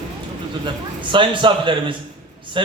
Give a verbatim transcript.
Sayın misafirlerimiz,